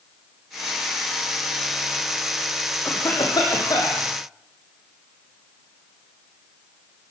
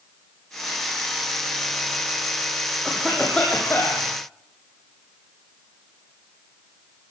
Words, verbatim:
(no speech)